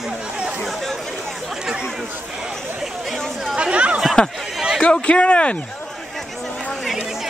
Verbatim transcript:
Go, Kieran!